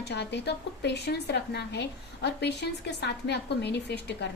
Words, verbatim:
चाहते हैं तो आपको पेशेंस रखना है और पेशेंस के साथ में आपको मैनिफेस्ट करना